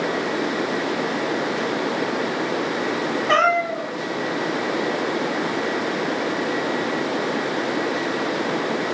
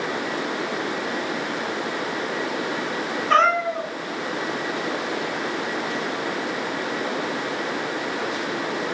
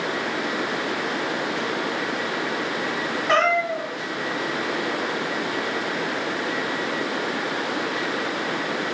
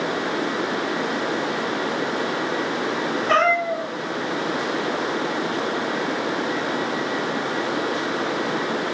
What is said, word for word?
(no speech)